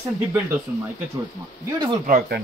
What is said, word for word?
hip belt వస్తుంది మా ఇక్కడ చూడొచ్చు మా బ్యూటిఫుల్ ప్రోడక్ట్ అండి